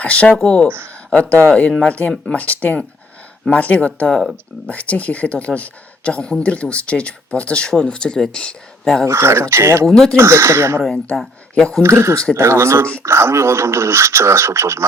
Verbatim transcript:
хашаагүй одоо энэ малын малчтын малыг одоо вакцин хийхэд бол жоохон хүндрэл үүсчээж болзошгүй нөхцөл байдал байгаа гэж ойлгож байна. Яг өнөөдрийн байдлаар ямар байна да? Яг хүндрэл үүсгээд байгаа асуудал хамгийн гол хүндрэл үүсгэж байгаа асуудал бол